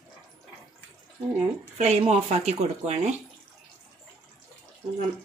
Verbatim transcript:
Flame ഓഫാക്കി കൊടുക്കുവാണേ.